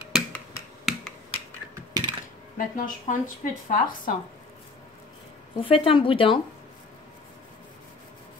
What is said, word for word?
Maintenant, je prends un petit peu de farce. Vous faites un boudin.